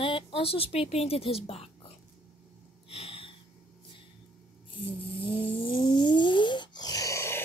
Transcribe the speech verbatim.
I also spray painted his back.